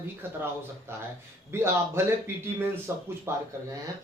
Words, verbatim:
भी खतरा हो सकता है। भी आप भले पीटी में सब कुछ पार कर गए हैं,